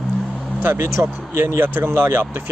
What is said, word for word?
Tabii çok yeni yatırımlar yaptı.